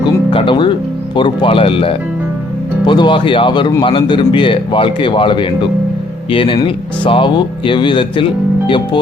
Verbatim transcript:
கடவுள் பொறுப்பாளர் அல்ல. பொதுவாக யாவரும் மனம் திரும்பிய வாழ்க்கை வாழ வேண்டும். ஏனெனில் சாவு எவ்விதத்தில் எப்போது